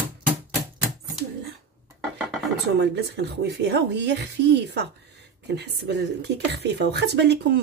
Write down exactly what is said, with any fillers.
بسم الله. هانتوما البنات كنخوي فيها وهي خفيفه، كنحس بالكيكه خفيفه واخا تبان لكم